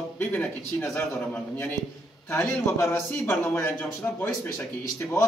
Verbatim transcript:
ببینه که چی نظر داره مردم. یعنی تحلیل و بررسی برنامه انجام شده باعث میشه که اشتباهات